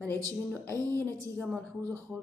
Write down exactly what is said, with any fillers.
من هادشي منه اي نتيجه ملحوظه خالص.